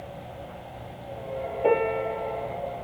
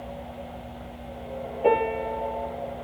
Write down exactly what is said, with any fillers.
(no speech)